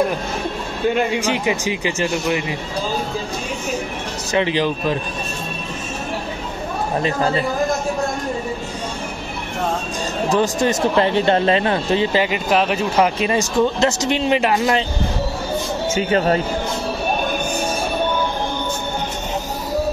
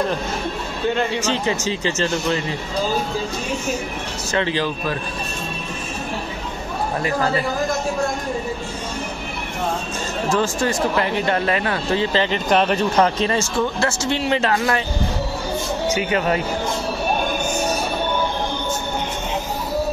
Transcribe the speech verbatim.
ठीक है ठीक है, चलो कोई नहीं। चढ़ गया ऊपर, खाले खाले। दोस्तों इसको पैकेट डालना है ना, तो ये पैकेट कागज उठा के ना इसको डस्टबिन में डालना है। ठीक है भाई।